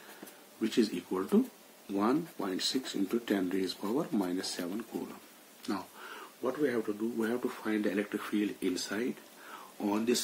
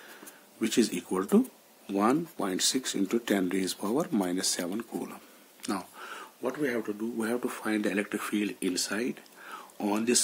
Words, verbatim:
which is equal to one point six into ten raised power minus seven coulomb. Now, what we have to do, we have to find the electric field inside on this